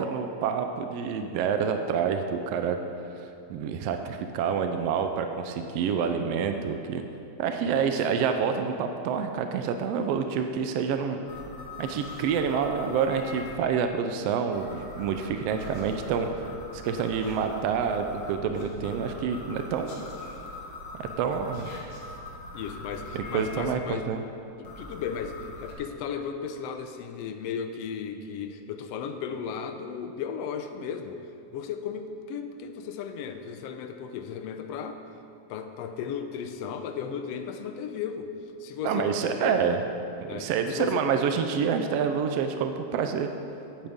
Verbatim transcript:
no papo de dez atrás do cara sacrificar um animal para conseguir o alimento. Que... acho que já, isso, já volta num papo tão arcaico que a gente já tá evolutivo, que isso aí já não... a gente cria animal, agora a gente faz a produção, modifica geneticamente, então essa questão de matar porque eu estou me nutrindo, acho que não é tão... é tão... isso, mas... tem coisa tão mais coisa, né? Tudo bem, mas é porque você está levando para esse lado assim, de meio que, que eu estou falando pelo lado biológico mesmo. Você come, por que, por que você se alimenta? Você se alimenta por quê? Você se alimenta para ter nutrição, para ter os nutrientes, para se manter vivo. Se você não, mas isso é, é, isso é do ser humano, mas hoje em dia a gente está evoluindo, a gente come por prazer.